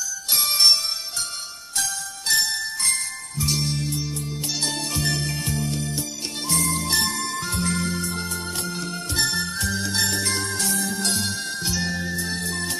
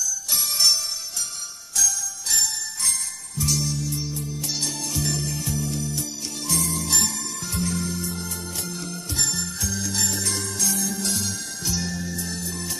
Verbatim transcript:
(no speech)